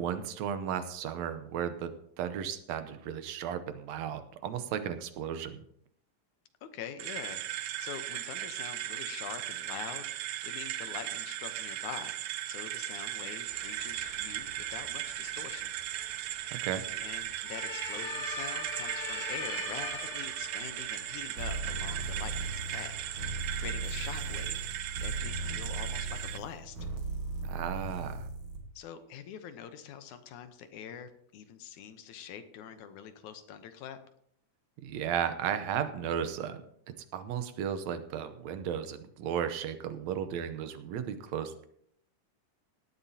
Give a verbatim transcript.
One storm last summer where the thunder sounded really sharp and loud, almost like an explosion. Okay, yeah. So when thunder sounds really sharp and loud, it means the lightning struck nearby. So the sound wave reaches you without much distortion. Okay. And that explosion sound comes from air rapidly expanding and heating up along the lightning's path, creating a shock wave that can feel almost like a blast. Ah, So, have you ever noticed how sometimes the air even seems to shake during a really close thunderclap? yeah, I have noticed that. It almost feels like the windows and floor shake a little during those really close